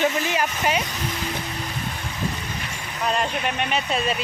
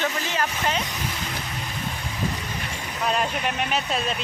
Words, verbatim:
Je vous lis après. Voilà, je vais me mettre